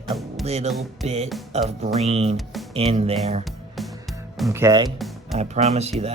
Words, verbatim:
a little bit of green in there. Okay? I promise you that.